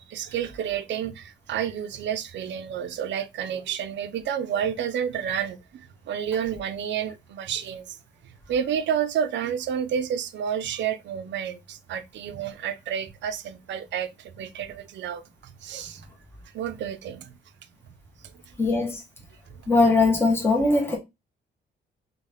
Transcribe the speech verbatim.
skill creating a useless feeling also, like connection. Maybe the world doesn't run only on money and machines. Maybe it also runs on these small shared moments, a tune, a trick, a simple act repeated with love. What do you think? Yes, world runs on so many things.